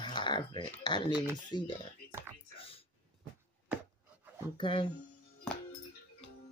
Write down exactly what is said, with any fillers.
Harvard. I didn't even see that. Okay.